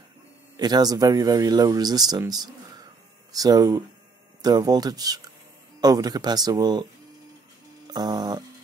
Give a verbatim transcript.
it has a very very low resistance, so the voltage over the capacitor will uh,